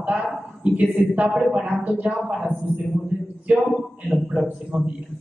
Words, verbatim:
y que se está preparando ya para su segunda edición en los próximos días.